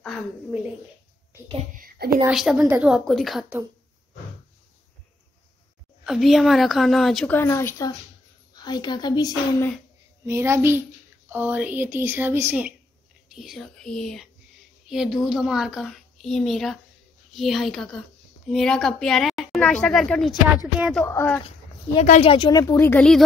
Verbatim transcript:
हम मिलेंगे, ठीक है। अभी नाश्ता बनता है तो आपको दिखाता हूँ। अभी हमारा खाना आ चुका है, नाश्ता। हाइका का भी सेम है, मेरा भी, और ये तीसरा भी सेम, तीसरा ये है, ये दूध हमारा का, ये मेरा, ये हाइका का, मेरा कप प्यारा है। नाश्ता करके नीचे आ चुके हैं। तो आ, ये कल चाचू ने पूरी गली